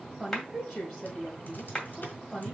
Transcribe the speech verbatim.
Funny creatures, said the Young Bee. What funny